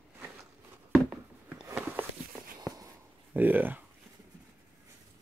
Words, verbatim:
Yeah.